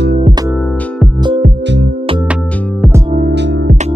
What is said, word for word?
(no speech)